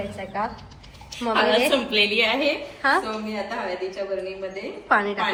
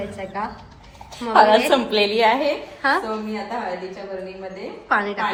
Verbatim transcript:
का मम्मी संपलेली आहे. हा मी आता हळदीच्या बरणीमध्ये पाणी